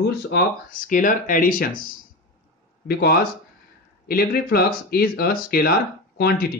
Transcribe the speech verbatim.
rules of scalar additions because electric flux is a scalar quantity.